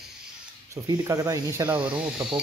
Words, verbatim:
So ஃபீடுக்காக தான் இனிஷியலாக வரும். அப்புறம்